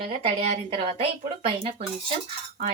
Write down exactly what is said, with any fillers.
తడి ఆరిన తర్వాత ఇప్పుడు పైన కొంచెం